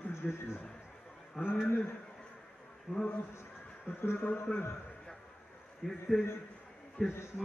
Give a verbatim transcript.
Geçmiyor. Ana endi mana bu Türkiye tarafta yetti kesik